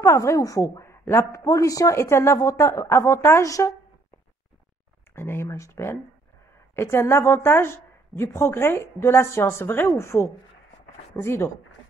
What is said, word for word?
pas vrai ou faux? La pollution est un avantage, est un avantage du progrès de la science. Vrai ou faux? Zido.